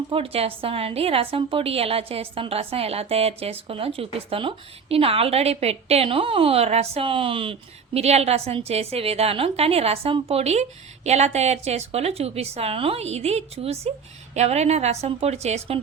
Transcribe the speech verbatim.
పొడి చేస్తానండి. రసం పొడి ఎలా చేస్తాను, రసం ఎలా తయారు చేసుకున్నా చూపిస్తాను. నేను ఆల్రెడీ పెట్టాను రసం, మిరియాల రసం చేసే విధానం, కానీ రసం పొడి ఎలా తయారు చేసుకోవాలో చూపిస్తాను. ఇది చూసి ఎవరైనా రసం పొడి చేసుకొని